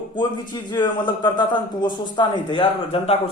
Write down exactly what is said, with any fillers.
कोई भी चीज मतलब करता था तो वो सोचता नहीं था यार जनता को